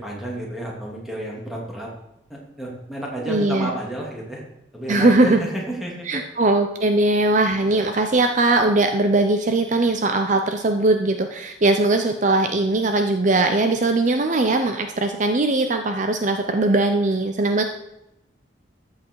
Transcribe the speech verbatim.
Panjang gitu ya atau mikir yang berat-berat, e e enak aja minta Iya. maaf ajalah gitu ya, lebih enak. Oke deh, wah ini makasih ya Kak, udah berbagi cerita nih soal hal tersebut gitu. Ya semoga setelah ini Kakak juga ya bisa lebih nyaman lah ya mengekspresikan diri tanpa harus ngerasa terbebani. Senang banget